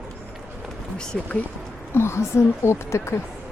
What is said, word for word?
Ось який магазин оптики.